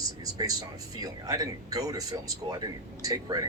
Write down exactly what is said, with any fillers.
is based on a feeling. I didn't go to film school. I didn't take writing